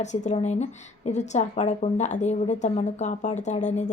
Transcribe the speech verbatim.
పరిస్థితుల్లోనైనా నిరుత్సాహపడకుండా దేవుడే తమను కాపాడుతాడనేది